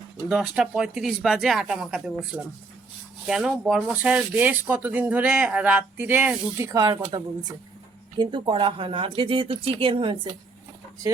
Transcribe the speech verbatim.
দশটা পঁয়ত্রিশ বাজে আটা মাখাতে বসলাম। কেন, বরমশাইয়ের বেশ কতদিন ধরে রাত্রিরে রুটি খাওয়ার কথা বলছে, কিন্তু করা হয় না। আজকে যেহেতু চিকেন হয়েছে